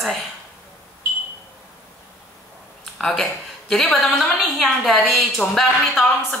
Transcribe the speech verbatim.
Eh. Oke, jadi buat teman-teman nih yang dari Jombang nih, tolong